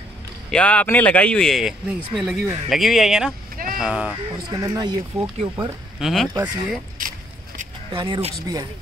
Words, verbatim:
या आपने लगाई हुई है ये? नहीं, इसमें लगी हुई है। लगी हुई है ये ना? हाँ। और इसके अंदर ना ये फोक के ऊपर हमारे पास ये पैनियर हुक्स भी है।